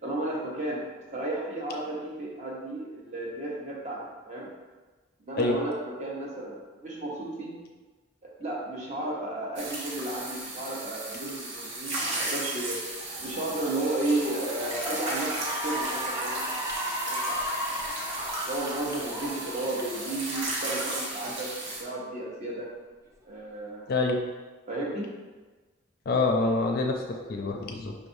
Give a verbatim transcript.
طالما انا في مكان استريح فيه هعرف ادي ادي النهايه بتاعتي، فاهم؟ انما لو ايوه. انا في مكان مثلا مش مبسوط فيه، لا مش هعرف اجي كل اللي عندي، مش هعرف اديله التنظيم، ما اقدرش، مش هقدر ان هو ايه اجي على نفسي في الشغل مثلا لو موظف مدير اللي هو بيديني اشتغل خمس ساعات يقعد دقيقه زياده، آه، ايوه. فاهمني؟ اه اه، ما دي نفس تفكيري برضه بالظبط.